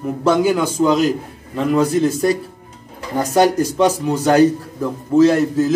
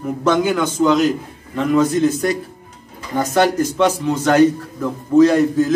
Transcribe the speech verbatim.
mon bangé na soirée na Noisy-le-Sec na salle espace Mosaïque donc boya ebele